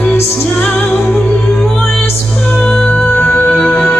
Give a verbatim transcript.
down.